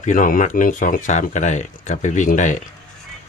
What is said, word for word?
พี่น้องมักหนึ่งสองสามก็ได้กลับไปวิ่งได้